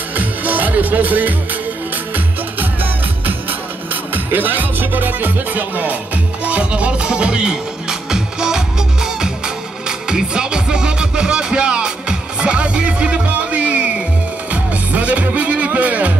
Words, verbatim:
Allez, posez. I najnowszy boriak jest specjalno. Czarnoworscy bori. I samo se złamate bracia. Za angielski dybani. Za nie powiedzieli te.